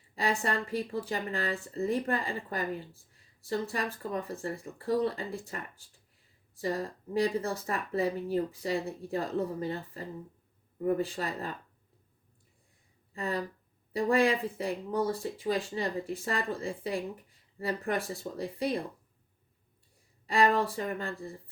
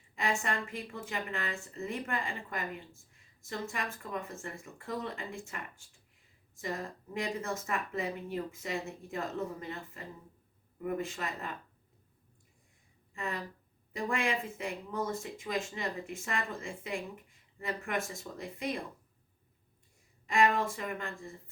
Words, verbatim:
Air sign people, Geminis, Libra and Aquarians, sometimes come off as a little cool and detached. So maybe they'll start blaming you, saying that you don't love them enough and rubbish like that. Um, they weigh everything, mull the situation over, decide what they think and then process what they feel. Air also reminds us of